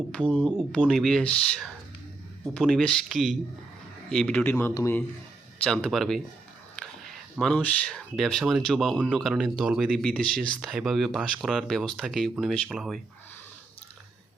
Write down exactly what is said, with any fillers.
উপ উপনিবেশ উপনিবেশ কি এই ভিডিওটির মাধ্যমে জানতে পারবে। মানুষ ব্যবসা বাণিজ্য বা অন্য কারণে দল বেঁধে বিদেশে স্থায়ীভাবে বাস করার ব্যবস্থাকে উপনিবেশ বলা হয়।